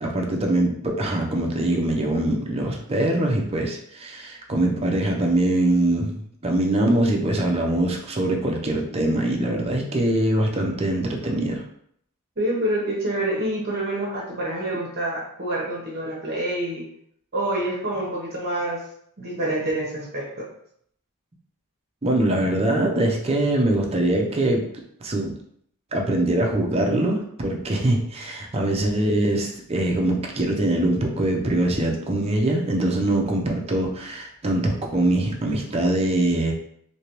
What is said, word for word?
Aparte también, p- ajá, como te digo, me llevo los perros y pues con mi pareja también caminamos y pues hablamos sobre cualquier tema y la verdad es que es bastante entretenido. Oye, pero qué chévere. Y por lo menos a tu pareja le gusta jugar contigo a la Play. Hoy es como un poquito más diferente en ese aspecto. Bueno, la verdad es que me gustaría que su- aprendiera a jugarlo porque a veces eh, como que quiero tener un poco de privacidad con ella, entonces no comparto tanto con mis amistades